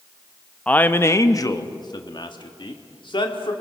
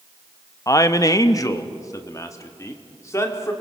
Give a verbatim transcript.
"I am an angel," said the master thief, "sent from